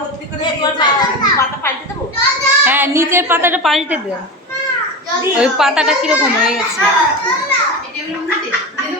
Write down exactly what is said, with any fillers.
হ্যাঁ নিচের পাতাটা পাল্টে দেয়, ওই পাতাটা কিরকম হয়ে গেছে।